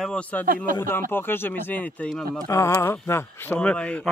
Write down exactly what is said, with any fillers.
Evo sad i mogu da vam pokažem, izvinite, imam aparat. Aha, da, što me...